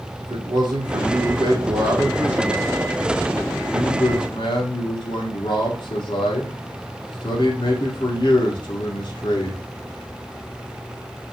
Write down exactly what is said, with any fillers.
If it wasn't for you, they'd go out of business. You good as man who was one to rob, says I, studied maybe for years to learn his trade.